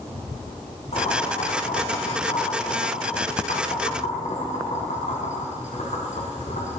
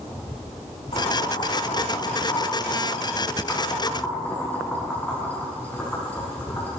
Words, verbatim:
(no speech)